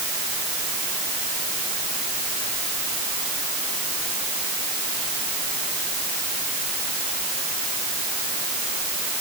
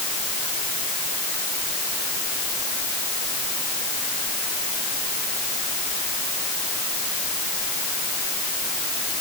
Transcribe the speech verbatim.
(no speech)